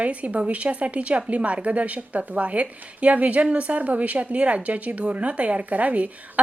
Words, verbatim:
ही भविष्यासाठीची आपली मार्गदर्शक तत्व आहेत. या विजननुसार भविष्यातली राज्याची धोरणं तयार करावी